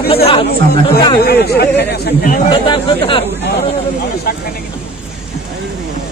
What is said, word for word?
सामना